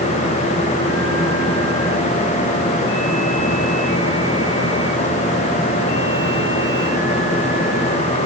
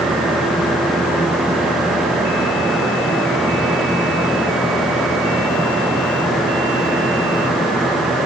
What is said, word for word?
(no speech)